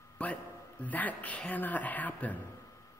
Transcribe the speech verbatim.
But that cannot happen.